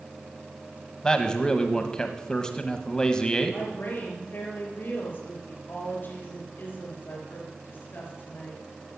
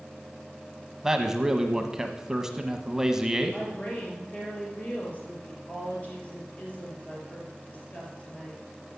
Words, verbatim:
That is really what kept Thurston at the Lazy Eight. My brain barely reels with the ologies and isms I've heard discussed tonight.